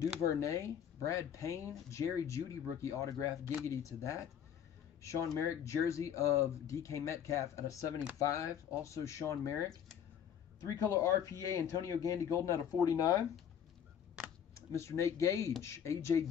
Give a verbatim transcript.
Duvernay, Brad Payne, Jerry Jeudy rookie autograph, giggity to that. Sean Merrick, jersey of D K Metcalf out of seventy-five, also Sean Merrick. Three-color R P A, Antonio Gandy Golden out of forty-nine. Mister Nate Gage, A J